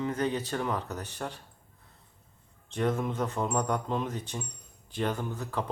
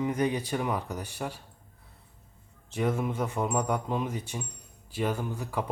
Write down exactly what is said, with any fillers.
Bize geçelim arkadaşlar. Cihazımıza format atmamız için cihazımızı kapatalım.